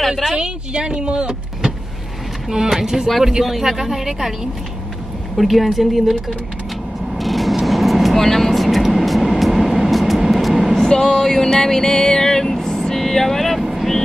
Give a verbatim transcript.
El change ya ni modo. No manches, ¿por qué sacas on? aire caliente? Porque va encendiendo el carro. Buena música. Soy una evidencia.